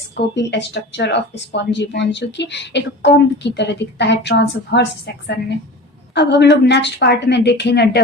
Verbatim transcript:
Telescopic structure of spongy bone, जो कि एक कॉम्ब की तरह दिखता है ट्रांसवर्स सेक्शन में। अब हम लोग नेक्स्ट पार्ट में देखेंगे